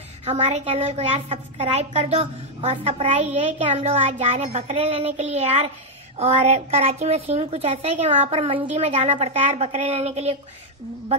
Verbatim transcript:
हमारे चैनल को यार सब्सक्राइब कर दो। और सरप्राइज ये कि हम लोग आज जा रहे हैं बकरे लेने के लिए यार। और कराची में सीन कुछ ऐसा है कि वहाँ पर मंडी में जाना पड़ता है यार बकरे लेने के लिए।